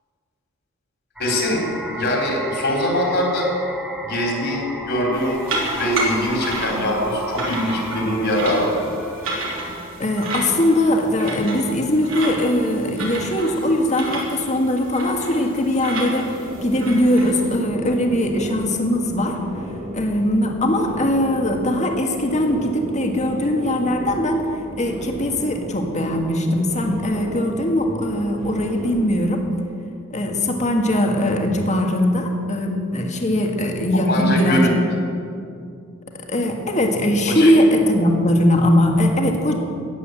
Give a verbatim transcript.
Kesin. Yani son zamanlarda gezdiğin, gördüğün ve ilgini çeken, yapması çok ilginç bulduğun bir yerler var mı? Eee, aslında, eee, biz İzmir'de, eee, yaşıyoruz. O yüzden hafta sonları falan sürekli bir yerlere gidebiliyoruz. Eee, öyle bir şansımız var. Emm, ama, eee, daha eskiden gidip de gördüğüm yerlerden ben, eee, Kepez'i çok beğenmiştim. Sen, eee, gördün mü, eee, orayı bilmiyorum. Eee, Sapanca, eee, civarında, eee, şeye, eee, yakın Sapanca birazcık. Gölü. Eee, evet, eee, Şili, Kocaeli. eee, taraflarına ama. Eee, evet, Ko